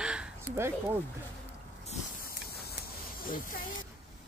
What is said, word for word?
It's very cold. Wait.